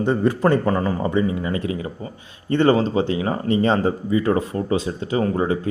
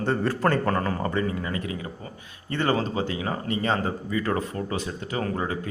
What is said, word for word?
வந்து விற்பனை பண்ணணும் அப்படின்னு நீங்கள் நினைக்கிறீங்கிறப்போ இதில் வந்து பார்த்தீங்கன்னா நீங்கள் அந்த வீட்டோட ஃபோட்டோஸ் எடுத்துகிட்டு உங்களோட